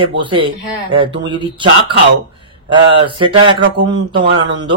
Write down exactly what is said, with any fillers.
বসে তুমি যদি চা খাও সেটা একরকম তোমার আনন্দ।